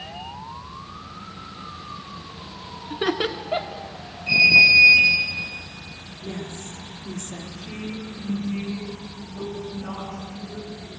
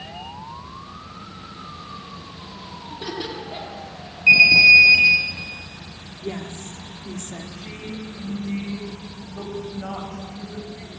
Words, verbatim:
Yeah, he said.